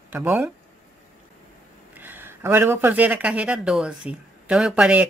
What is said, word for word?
tá bom? Agora eu vou fazer a carreira doze. Então, eu parei aqui